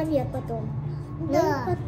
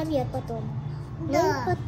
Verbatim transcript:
Вверх потом. Да. Ну, потом.